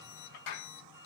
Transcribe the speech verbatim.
(no speech)